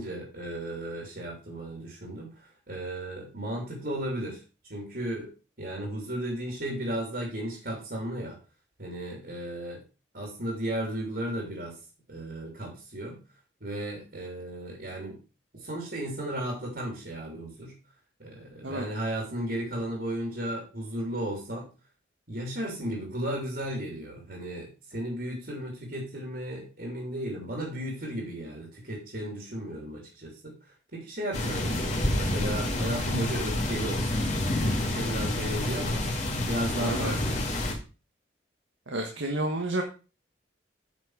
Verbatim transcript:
e, şey yaptım, hani düşündüm. E, mantıklı olabilir. Çünkü yani huzur dediğin şey biraz daha geniş kapsamlı ya. Hani e, aslında diğer duyguları da biraz e, kapsıyor. Ve e, yani sonuçta insanı rahatlatan bir şey abi huzur. E, Yani Evet. hayatının geri kalanı boyunca huzurlu olsan yaşarsın gibi, kulağa güzel geliyor. Hani seni büyütür mü tüketir mi emin değilim. Bana büyütür gibi geldi. Tüketeceğini düşünmüyorum açıkçası. Peki şey yapıyorum. Mesela hayat böyle öfkeli olsun. Şey biraz şey oluyor ama biraz daha farklı. Öfkeli olunca